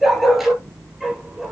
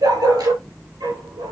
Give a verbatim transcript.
(no speech)